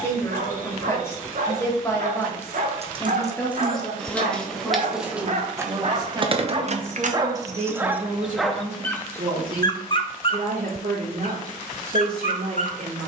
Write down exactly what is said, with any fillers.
fingers were compressed, as if by a vice, and he felt himself dragged towards the tree, while spiral and silver vapor rose around him. Walty, but I have heard enough. Place your knife in my